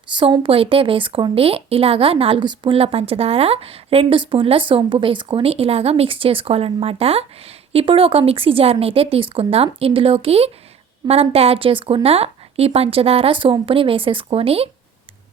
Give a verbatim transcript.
సోంపు అయితే వేసుకోండి. ఇలాగా నాలుగు స్పూన్ల పంచదార, రెండు స్పూన్ల సోంపు వేసుకొని ఇలాగా మిక్స్ చేసుకోవాలన్నమాట. ఇప్పుడు ఒక మిక్సీ జార్ని అయితే తీసుకుందాం. ఇందులోకి మనం తయారు చేసుకున్న ఈ పంచదార సోంపుని వేసేసుకొని